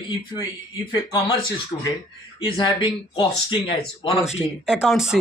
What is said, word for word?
if you, if a commerce student is having costing as one costing, of the accountancy